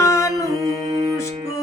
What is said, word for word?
মানুষ।